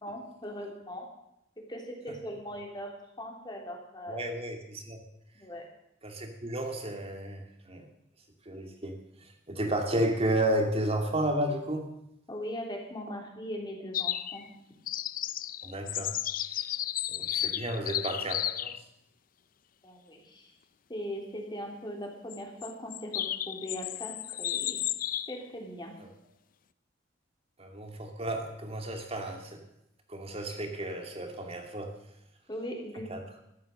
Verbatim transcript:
Non, heureusement. C'est que c'était seulement une heure trente, alors euh, Ouais, ouais, c'est ça. ouais. Quand c'est plus long, c'est ouais, c'est plus risqué. Et tu parti avec, heu, avec tes enfants là-bas du coup? Oui, avec mon mari et mes deux enfants. D'accord. C'est bien, vous êtes partis en vacances. Ah oui. Et c'était un peu la première fois qu'on s'est retrouvés à quatre et c'est très bien. Ah bon, pourquoi? Comment ça se passe? Comment ça se fait que c'est la première fois Oui, à vu quatre?